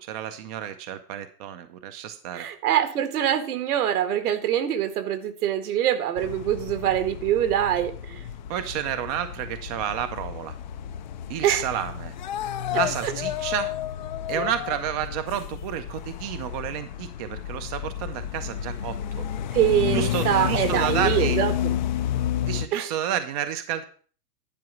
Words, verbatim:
C'era la signora che c'ha il panettone pure, lascia stare. Eh, fortuna la signora, perché altrimenti questa protezione civile b avrebbe potuto fare di più, dai. Poi ce n'era un'altra che c'aveva la provola, il salame, la salsiccia e un'altra aveva già pronto pure il cotechino con le lenticchie, perché lo sta portando a casa già cotto. Giusto Pensa, eh giusto da dai, lì dargli dopo dice giusto da dargli 'na riscal